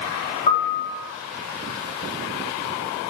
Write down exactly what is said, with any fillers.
(no speech)